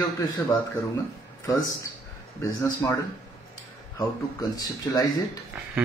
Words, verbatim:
पे से बात करूंगा। First, business model, how to conceptualise it,